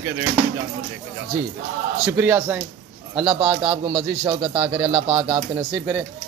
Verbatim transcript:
के रेट में जानवर लेके जाते। जी शुक्रिया साईं, अल्लाह पाक आपको मज़ीद शौक़ अता करे, अल्लाह पाक आपके नसीब करे।